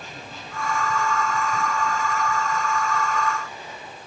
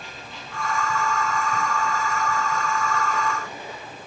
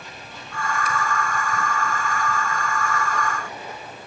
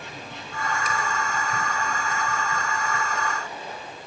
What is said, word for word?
(no speech)